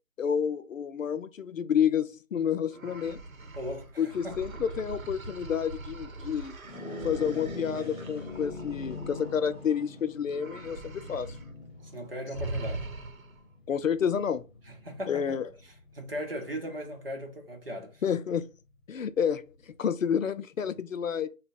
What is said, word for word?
É o o maior motivo de brigas no meu relacionamento, Ó. porque sempre que eu tenho a oportunidade de de fazer alguma piada com com esse com essa característica de Leme, eu sempre faço. Você não perde a oportunidade. Com certeza não. É, Não perde a vida, mas não perde a, a piada. é, considerando que ela é de lá